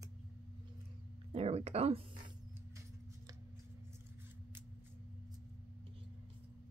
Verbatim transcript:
There we go.